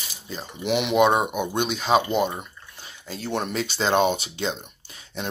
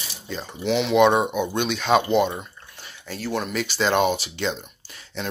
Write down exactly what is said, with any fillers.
yeah, warm water or really hot water, and you want to mix that all together. And